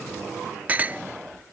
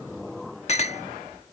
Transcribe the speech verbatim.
(no speech)